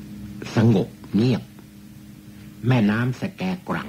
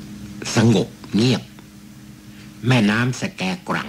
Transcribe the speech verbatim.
สงบเงียบแม่น้ำสแกกรัง